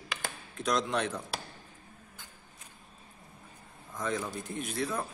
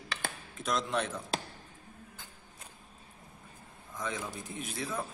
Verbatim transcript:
إذا غدنا إذا هاي لافيتي جديدة